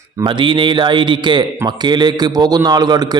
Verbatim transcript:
മദീനയിലായിരിക്കെ മക്കയിലേക്ക് പോകുന്ന ആളുകൾക്ക്